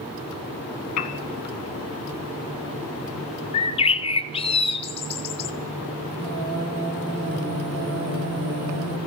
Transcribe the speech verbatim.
(no speech)